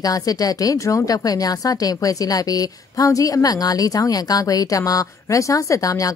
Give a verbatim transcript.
ကစစ်တပ်တွင် drone တပ်ဖွဲ့များစတင်ဖွဲ့စည်းလိုက်ပြီးဖောင်ကြီးအမှတ်ငါလေးချောင်းရန်ကာကွယ်ရေးတပ်မှရုရှားစစ်သားများ